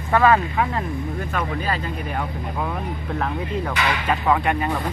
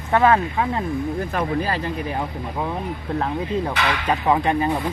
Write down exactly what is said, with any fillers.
ตะวันขั้นนั้นมืออื่นเช้าบนนี้อาจยังจะได้เอาขึ้นมาเพราะมันเป็นหลังเวทีแล้วเขาจัดกองจัดยังเรา